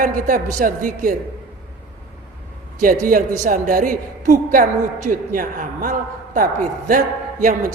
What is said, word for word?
Kita bisa zikir. Jadi yang disandari bukan wujudnya amal, tapi zat yang